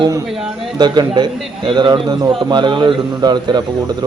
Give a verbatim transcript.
ഇതൊക്കെ ഉണ്ട്. ഏതായാലും അവിടെ നിന്ന് നോട്ടുമാലകൾ ഇടുന്നുണ്ട് ആൾക്കാർ. അപ്പോൾ കൂടുതൽ